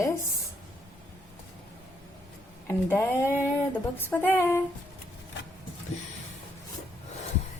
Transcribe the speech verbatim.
this. And there, the books were there.